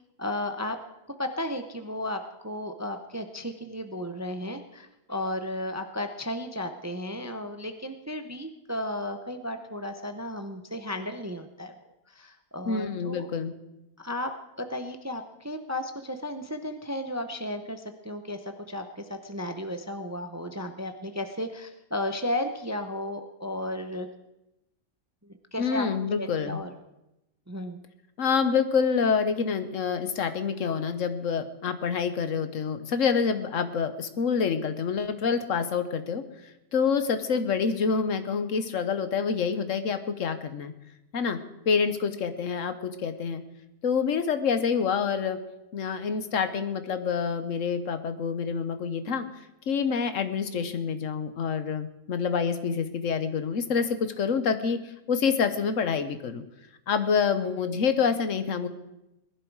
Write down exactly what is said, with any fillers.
अ, आपको पता है कि वो आपको आपके अच्छे के लिए बोल रहे हैं और आपका अच्छा ही चाहते हैं, अ, लेकिन फिर भी क- कई बार थोड़ा सा ना हमसे हैंडल नहीं होता है वो। अ, हुँ, तो बिल्कुल। आप बताइए कि आपके पास कुछ ऐसा इंसिडेंट है जो आप शेयर कर सकते हो, कि ऐसा कुछ आपके साथ सिनेरियो ऐसा हुआ हो जहाँ पे आपने कैसे शेयर किया हो, और कैसे हुँ, आपने शेयर किया, बिल्कुल। और हम्म। हाँ, बिल्कुल अ, देखिए ना अ, स्टार्टिंग में क्या हुआ ना जब अ, आप पढ़ाई कर रहे होते हो, सबसे ज़्यादा जब आप अ, स्कूल से निकलते हो मतलब ट्वेल्थ पास आउट करते हो, तो सबसे बड़ी जो मैं कहूँ कि स्ट्रगल होता है वो यही होता है कि आपको क्या करना है, है ना? पेरेंट्स कुछ कहते हैं, आप कुछ कहते हैं। तो मेरे साथ भी ऐसा ही हुआ और अ, इन स्टार्टिंग मतलब अ, मेरे पापा को, मेरे मम्मा को ये था कि मैं एडमिनिस्ट्रेशन में जाऊँ और मतलब आई A S, P C S की तैयारी करूँ, इस तरह से कुछ करूँ ताकि उसी हिसाब से मैं पढ़ाई भी करूँ। अब अ, मुझे तो ऐसा नहीं था,